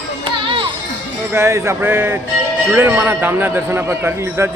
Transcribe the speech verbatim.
તો ગાઈસ આપણે ચુડેલમાના ધામના દર્શન આપણે કરી લીધા.